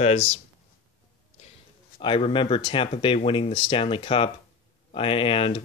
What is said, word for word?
because I remember Tampa Bay winning the Stanley Cup, and